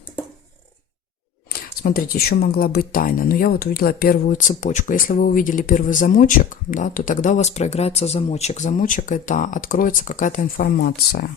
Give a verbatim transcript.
Смотрите, еще могла быть тайна. Но я вот увидела первую цепочку. Если вы увидели первый замочек, да, то тогда у вас проиграется замочек. Замочек — это откроется какая-то информация.